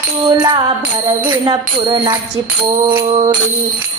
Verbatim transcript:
तुला भरविन पुरणाची पोळी.